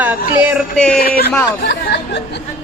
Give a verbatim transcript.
Clear the mouth.